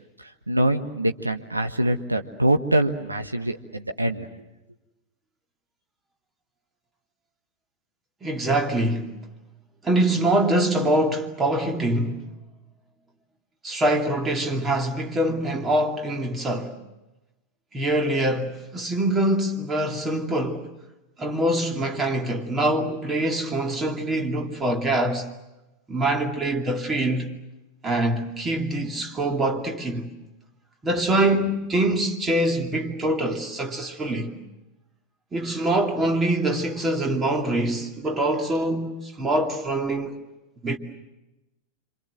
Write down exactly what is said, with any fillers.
knowing they can accelerate the total massively at the end. Exactly. And it's not just about power hitting, strike rotation has become an art in itself. Earlier, singles were simple, almost mechanical. Now, players constantly look for gaps, manipulate the field, and keep the scoreboard ticking. That's why teams chase big totals successfully. It's not only the sixes and boundaries, but also smart running.